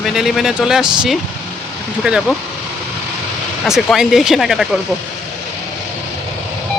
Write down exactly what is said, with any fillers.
মেনে মেনে চলে আসছি, ঢুকে যাব। আজকে কয়েন দিয়ে কেনাকাটা করবো।